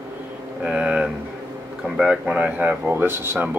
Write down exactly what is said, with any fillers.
and come back when I have all this assembled.